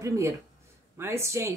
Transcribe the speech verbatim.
primeiro. Mas, gente...